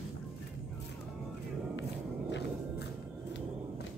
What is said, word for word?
(no speech)